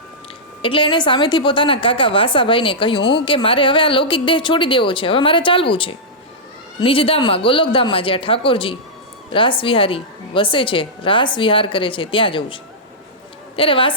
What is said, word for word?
એટલે એણે સામેથી પોતાના કાકા વાસાભાઈને કહ્યું કે મારે હવે આ લૌકિક દેહ છોડી દેવો છે, હવે મારે ચાલવું છે નિજધામમાં, ગોલોકધામમાં, જ્યાં ઠાકોરજી રાસવિહારી વસે છે, રાસ વિહાર કરે છે, ત્યાં જવું છે. ત્યારે વાસ